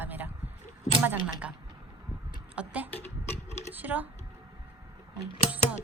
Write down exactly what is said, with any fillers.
장난감이랑 엄마 장난감 어때? 싫어? 응, 싫어.